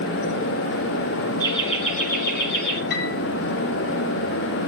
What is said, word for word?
(no speech)